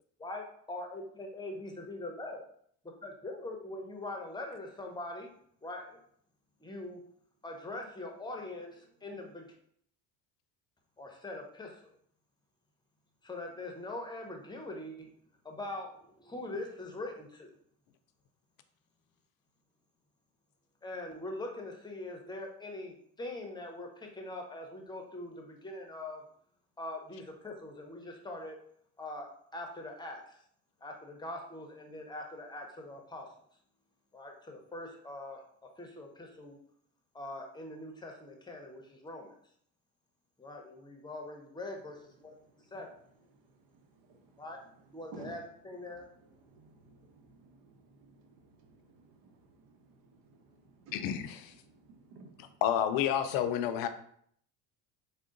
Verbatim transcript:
right? Or in, in A vis-a-vis the letter. Because generally, when you write a letter to somebody, right, you address your audience in the beginning or set epistle, so that there's no ambiguity about who this is written to. And we're looking to see, is there any theme that we're picking up as we go through the beginning of uh, these epistles? And we just started uh, after the Acts, after the Gospels, and then after the Acts of the Apostles, right? To the first uh, official epistle uh, in the New Testament canon, which is Romans, right? And we've already read verses one through seven, right? You want to add anything there? Uh, we also went over how